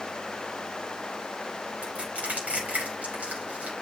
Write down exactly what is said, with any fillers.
(no speech)